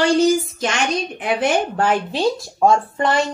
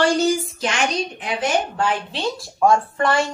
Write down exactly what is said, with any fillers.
Oil is carried away by wind or flying